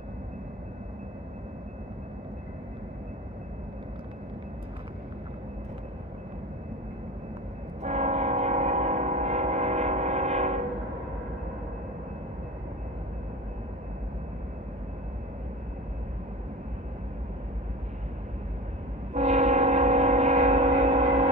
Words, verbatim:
(no speech)